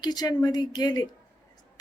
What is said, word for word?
किचनमध्ये गेले